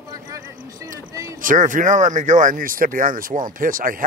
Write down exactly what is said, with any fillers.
You see the things? Sir, if you're not letting me go, I need to step behind this wall and piss. I have